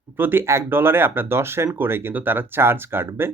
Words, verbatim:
প্রতি এক ডলারে আপনার দশ সেন্ট করে কিন্তু তারা চার্জ কাটবে।